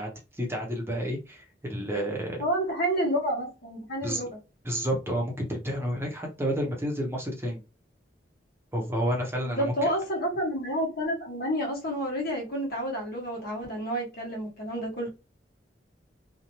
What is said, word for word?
هتبتدي تعادل بقى ايه ال- هو امتحان اللغة بس امتحان بز- اللغة. بالظبط. اه ممكن تمتحنه هناك حتى بدل ما تنزل مصر تاني. هو فهو انا فعلا انا بالظبط، هو ممكن. اصلا اصلا لما يقعد سنة في المانيا اصلا هو اوريدي هيكون اتعود على اللغة واتعود على ان هو يتكلم والكلام ده كله.